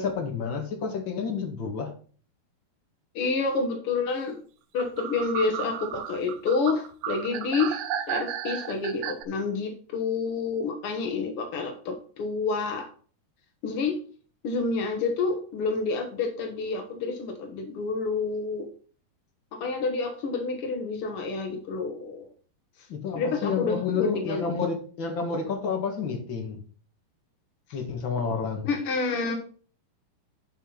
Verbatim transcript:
apa gimana sih kok settingannya bisa berubah? Iya, kebetulan laptop yang biasa aku pakai itu lagi di servis, lagi di opnam gitu. Makanya ini pakai laptop tua. Jadi Zoom-nya aja tuh belum diupdate tadi. Aku tadi sempat update dulu. Makanya tadi aku sempat mikirin bisa nggak ya gitu loh. Itu Tapi apa pas sih aku yang udah kamu yang ganti-ganti. kamu re- yang kamu record tuh apa sih meeting? Meeting sama orang. Mm-mm.